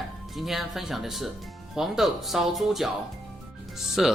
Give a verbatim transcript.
今天分享的是黄豆烧猪脚，色